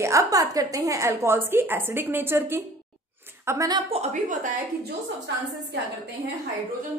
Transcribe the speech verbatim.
अब बात करते हैं अल्कोहल्स की एसिडिक नेचर की। अब मैंने आपको अभी बताया कि जो सब्सटेंसेस क्या करते हैं, हाइड्रोजन